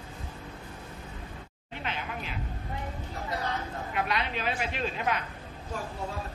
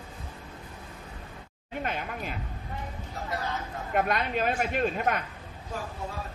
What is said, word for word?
ที่ไหนอะมั่งเนี่ยกลับร้านอย่างเดียวไม่ได้ไปที่อื่นใช่ป่ะ